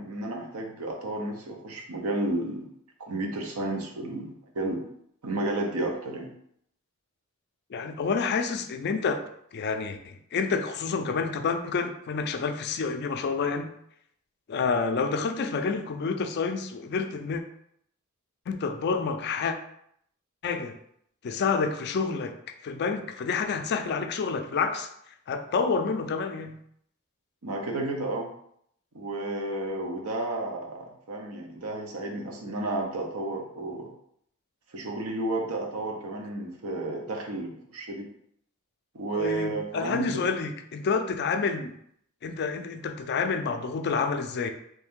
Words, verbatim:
إن أنا محتاج أطور نفسي وأخش في مجال الكمبيوتر ساينس والمجال المجالات دي أكتر يعني. يعني هو انا حاسس ان انت يعني انت خصوصا كمان كبانكر منك شغال في السي اي بي ما شاء الله يعني. آه لو دخلت في مجال الكمبيوتر ساينس وقدرت ان انت تبرمج حاجه تساعدك في شغلك في البنك، فدي حاجه هتسهل عليك شغلك، بالعكس هتطور منه كمان يعني. مع كده كده اه و... وده فاهم يعني، ده هيساعدني أصلا إن أنا أبدأ أطور في شغلي، وأبدأ أطور كمان في الدخل اللي بيخش لي طيب انا عندي وكمان. سؤال ليك، انت بقى بتتعامل انت انت انت بتتعامل مع ضغوط العمل ازاي؟